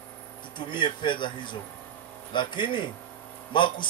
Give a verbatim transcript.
tutumie fedha hizo, lakini makusudi